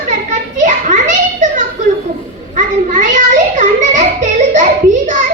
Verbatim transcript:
கட்சி அனைத்து மக்களுக்கும் அதில் மலையாளி, கன்னடர், தெலுங்கர், பீகார்